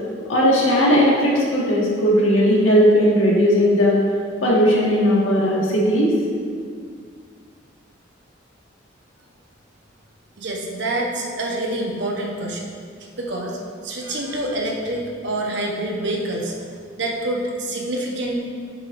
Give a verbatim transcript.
Or shared electric scooters could really help in reducing the pollution in our uh, cities. Yes, that's a really important question because switching to electric or hybrid vehicles that could significant